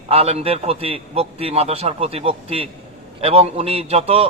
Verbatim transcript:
আলেমদের প্রতি ভক্তি, মাদ্রাসার প্রতি ভক্তি, এবং উনি যত